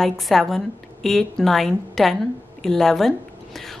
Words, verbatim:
like seven, eight, nine, ten, eleven.